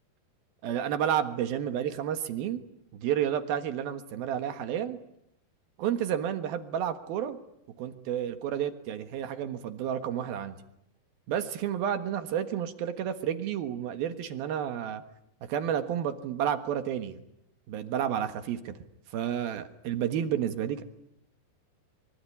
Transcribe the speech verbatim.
آه، انا بلعب جيم بقالي خمس سنين، دي الرياضه بتاعتي اللي انا مستمر عليها حاليا. كنت زمان بحب بلعب كوره، وكنت الكوره ديت يعني هي الحاجه المفضله رقم واحد عندي. بس فيما بعد انا حصلت لي مشكله كده في رجلي، وما قدرتش ان انا اكمل اكون بت- بلعب كوره تاني. بقيت بلعب على خفيف كده، فالبديل بالنسبه لي كان